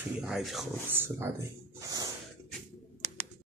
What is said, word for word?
في عادي خالص العادية.